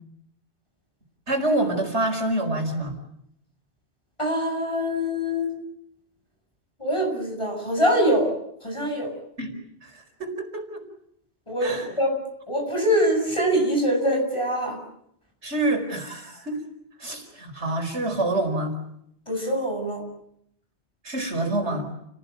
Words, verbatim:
它跟我们的发声有关系吗？啊，我也不知道，好像有，好像有。我我我不是生理医学专家啊，是，好，是喉咙吗？不是喉咙，是舌头吗？